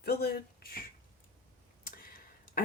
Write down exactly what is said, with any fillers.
village.